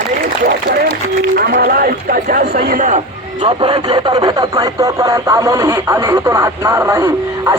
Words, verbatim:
आम्हाला इतकाच्या सहीनं जोपर्यंत लेटर भेटत नाही तोपर्यंत आम्ही आम्ही इथून हटणार नाही.